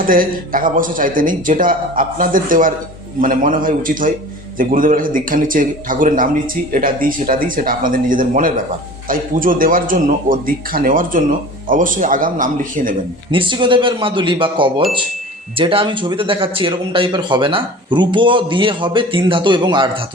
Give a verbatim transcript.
হাতে টাকা পয়সা চাইতে নেই, যেটা আপনাদের দেওয়ার মানে মনে হয় উচিত হয় যে গুরুদেবের কাছে দীক্ষা নিচ্ছি, ঠাকুরের নাম নিচ্ছি, এটা দিই সেটা দিই, সেটা আপনাদের নিজেদের মনের ব্যাপার। তাই পুজো দেওয়ার জন্য ও দীক্ষা নেওয়ার জন্য অবশ্যই আগাম নাম লিখিয়ে নেবেন। নৃসিংহদেবের মাদুলি বা কবচ যেটা আমি ছবিতে দেখাচ্ছি এরকম টাইপের হবে না, রূপো দিয়ে হবে তিন ধাতু এবং আট ধাতু।